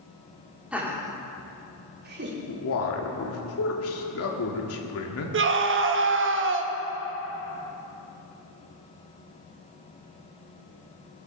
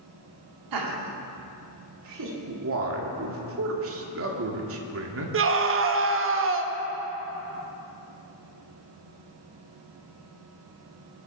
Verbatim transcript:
Why, of course, that would explain it. Ah!